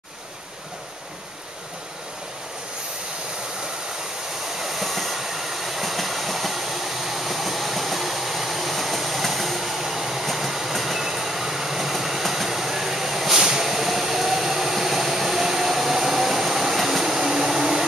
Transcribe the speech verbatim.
(no speech)